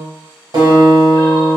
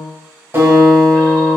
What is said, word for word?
(no speech)